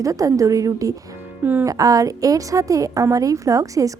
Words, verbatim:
তন্দুরি রুটি। আর এর সাথে আমার এই ভ্লগ শেষ